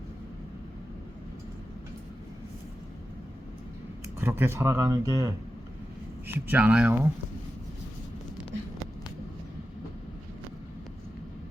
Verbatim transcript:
그렇게 살아가는 게 쉽지 않아요.